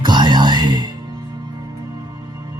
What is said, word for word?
काय आहे